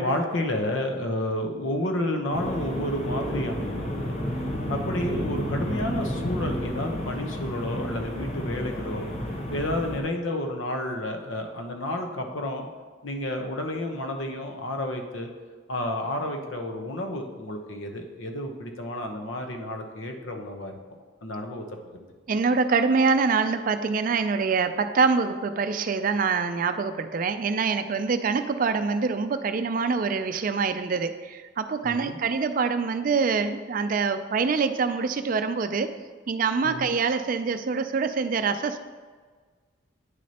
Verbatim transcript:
வாழ்க்கையில அ ஒவ்வொரு நாளும் ஒவ்வொரு மாதிரி அமையும். அப்படி ஒரு கடுமையான சூழல், ஏதாவது பணி சூழலோ அல்லது வீட்டு வேலைகளோ, ஏதாவது நிறைந்த ஒரு நாள்ல அ அந்த நாளுக்கு அப்புறம் நீங்க உடலையும், மனதையும் ஆற வைத்து அ ஆற வைக்கிற ஒரு உணவு உங்களுக்கு எது? எது பிடித்தமான அந்த மாரி நாளுக்கு ஏற்ற உணவா இருக்கும்? அந்த அனுபவத்த பகிர்ந்துக்கங்க. என்னோட கடுமையான நாள்னு பார்த்தீங்கன்னா, என்னுடைய பத்தாம் வகுப்பு பரீட்சை தான் நான் ஞாபகப்படுத்துவேன். ஏன்னா, எனக்கு வந்து கணக்கு பாடம் வந்து ரொம்ப கடினமான ஒரு விஷயமா இருந்தது. அப்போ கண ம்ஹ்ம். கணித பாடம் வந்து அந்த ஃபைனல் எக்ஸாம் முடிச்சுட்டு வரும்போது, எங்க அம்மா ம்ஹ்ம். கையால செஞ்ச சுட சுட செஞ்ச ரச